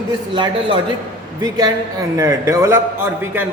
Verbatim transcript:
this ladder logic, we can uh, develop or we can